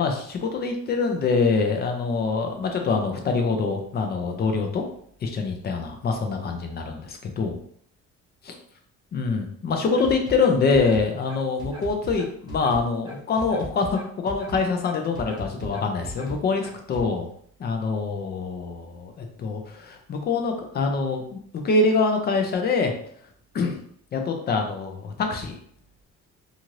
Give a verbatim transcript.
まあ、仕事で行ってるんで、あの、まあ、ちょっとあの、二人ほど、まあ、あの、同僚と一緒に行ったような、まあ、そんな感じになるんですけど、うん。まあ、仕事で行ってるんで、あの、向こうつい、まあ、あの、他の、他の、他の会社さんでどうなるかはちょっとわかんないですよ。向こうに着くと、あの、えっと、向こうの、あの、受け入れ側の会社で雇った、あの、タクシー、